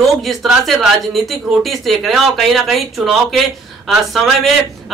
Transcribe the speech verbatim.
लोग जिस तरह से राजनीतिक रोटी सेक रहे हैं और कहीं ना कहीं चुनाव के समय में